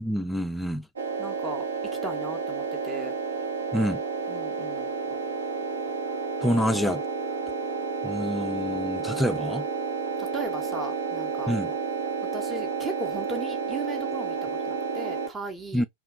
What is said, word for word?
うんうんうん。なんか行きたいなって思ってて。うん。うんうん。東南アジア。うーん、例えば。例えばさ、なんかうん。私結構本当に有名どころも行ったことなくて、タイ、うん。